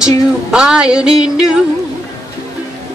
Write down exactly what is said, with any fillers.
To buy any new